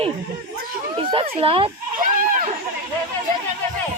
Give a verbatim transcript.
Is that slot?